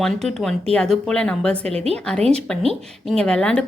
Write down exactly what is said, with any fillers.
one to twenty அது போல் numbers எழுதி arrange பண்ணி நீங்கள் விளாண்டு